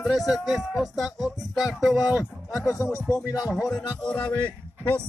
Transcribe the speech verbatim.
Dnes odstartoval, ako som už spomínal, hore na Orave.